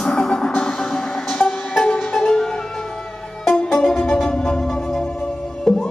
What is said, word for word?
(no speech)